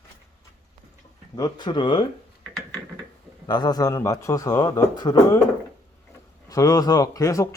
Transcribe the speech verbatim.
너트를 나사선을 맞춰서 너트를 조여서 계속